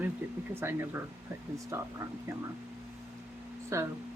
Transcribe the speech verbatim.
moved it because I never put his daughter on camera. So